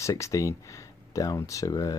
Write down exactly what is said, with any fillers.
sixteen down to uh,